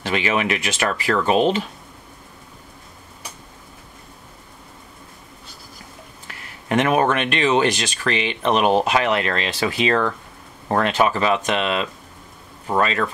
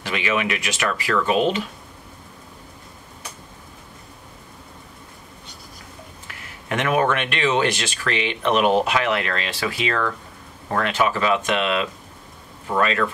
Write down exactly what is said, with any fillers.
As we go into just our pure gold, and then what we're going to do is just create a little highlight area. So here we're going to talk about the brighter